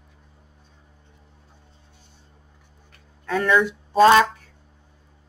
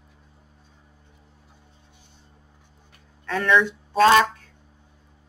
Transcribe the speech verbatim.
And there's black